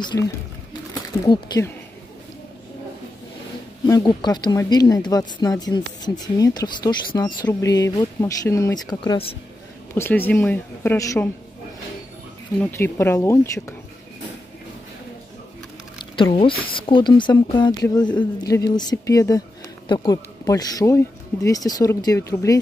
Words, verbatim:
Губки. Моя губка автомобильная, двадцать на одиннадцать сантиметров, сто шестнадцать рублей. Вот машины мыть как раз после зимы хорошо. Внутри поролончик. Трос с кодом замка для, для велосипеда. Такой большой, двести сорок девять рублей.